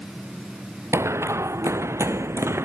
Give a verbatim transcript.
(no speech)